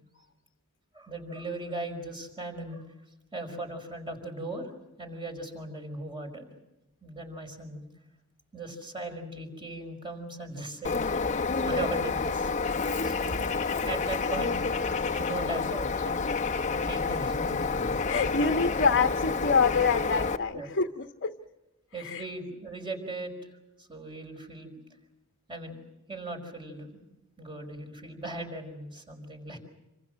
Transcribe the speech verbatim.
The delivery guy just stand in uh, for the front of the door, and we are just wondering who ordered. Then my son just silently came, comes, and just say, "I ordered this." At that point, we know that You need to accept the order at that time. yes, if we reject it, so he'll feel. I mean, he'll not feel good. He'll feel bad and something like.